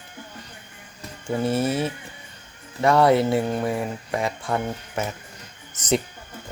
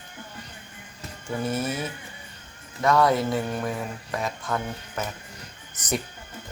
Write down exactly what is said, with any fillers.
ตัวนี้ได้ หนึ่งหมื่นแปดพันแปดสิบ